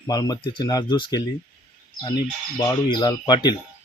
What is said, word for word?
मालमत्तेची नासधूस केली आणि बाळू हिलाल पाटील